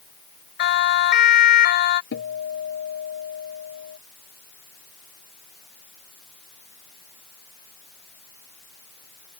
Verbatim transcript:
(no speech)